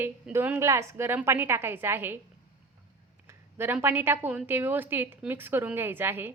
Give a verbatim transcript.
दोन ग्लास गरम पाणी टाकायचं आहे. गरम पाणी टाकून ते व्यवस्थित मिक्स करून घ्यायचं आहे.